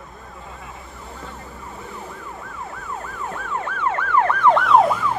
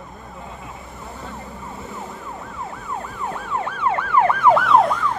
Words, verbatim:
(no speech)